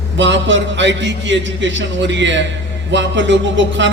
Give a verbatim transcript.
वहां पर आईटी की एजुकेशन हो रही है, वहां पर लोगों को खाना